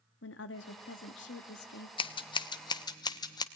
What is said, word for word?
When others were present, she whispered,